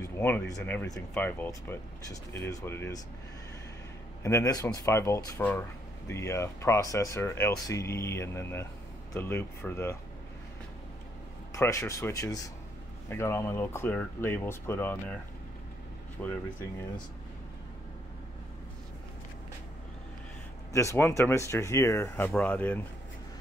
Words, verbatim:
one of these and everything five volts, but just it is what it is. And then this one's five volts for the uh, processor, L C D, and then the, the loop for the pressure switches. I got all my little clear labels put on there. That's what everything is. This one thermistor here I brought in,